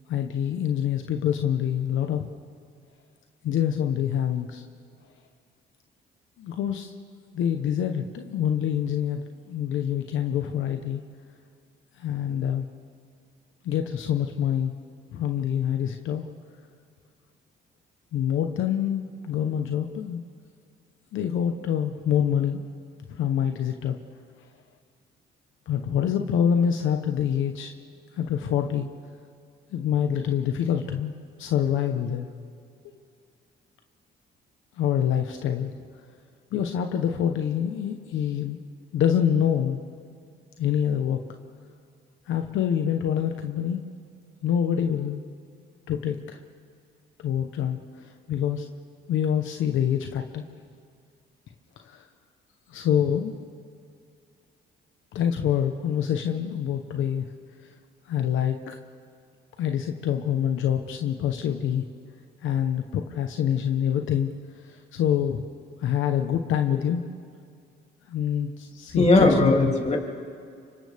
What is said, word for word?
I T engineers, people's only, a lot of engineers only having because they decided only engineer only we can go for I T and uh, get so much money from the I T sector more than government job. They got uh, more money from I T sector. But what is the problem is after the age, after forty, it might little difficult to survive the, our lifestyle because after the forty he he doesn't know any other work. After we went to another company, nobody will to take to work on because we all see the age factor. So thanks for conversation about today. I like I T sector, government jobs, and positivity and procrastination, everything. So I had a good time with you and see you. Yeah, Catch you. bro, it's